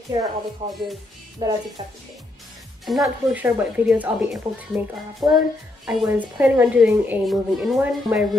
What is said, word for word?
here are all the colleges that I was accepted to. I'm not totally sure what videos I'll be able to make or upload. I was planning on doing a moving in one. My